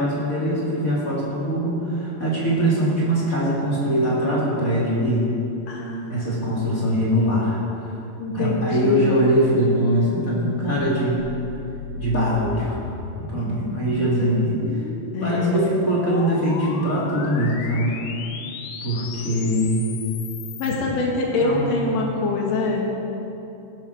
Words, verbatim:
máximo dele, se tu ver as fotos no Google, eu tive a impressão que tinha umas casas construídas atrás do prédio ali, essas Ah, construções irregular. Aí, aí eu já olhei e falei, não, isso tá com cara de, de barulho, o problema. Aí já desanimei. Parece que eu fico colocando um defeitinho pra tudo mesmo, sabe? Porque Mas também te- eu tenho uma coisa, é.